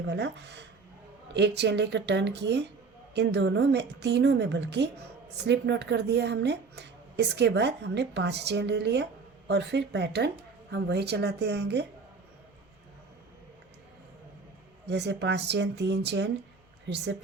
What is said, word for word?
वाला एक चेन लेकर टर्न किए, इन दोनों में तीनों में बल्कि स्लिप नॉट कर दिया हमने। इसके बाद हमने पांच चेन ले लिया और फिर पैटर्न हम वही चलाते आएंगे, जैसे पांच चेन, तीन चेन, फिर से